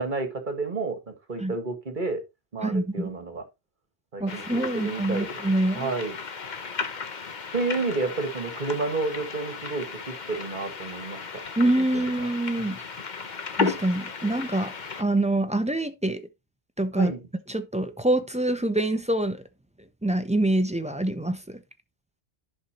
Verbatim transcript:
がない方でもなんかそういった動きで回るっていうようなのが最近増えてるみたいです。はい。という意味でやっぱりその車の旅行にすごい適してるなと思いました。うーん。確かに。なんか、あの、歩いてとか、はい。ちょっと交通不便そうなイメージはあります。